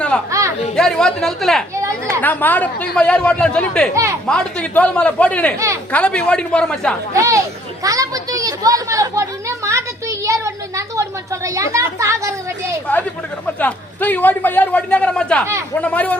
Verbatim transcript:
ஏறி ஓத்து நிலத்துல நான் மாடு தூக்கி ஏறி ஓட்டலாம்னு சொல்லிட்டு மாடு தூக்கி தோல் மேல போட்டுக்கினு கலப்பி ஓடின்னு போற மச்சான். கலப்பு தூக்கி தோல் மேல போட்டுக்கினு மாட்டை தூக்கி ஏறி ஓடி நந்து ஓடிமா சொல்றேன். ஏன்டா தாகறற டேய் பாதி புடுக்குற மச்சான். தூக்கி ஓடிமா ஏறி ஓடினாங்கற மச்சான். உன்ன மாதிரி ஒரு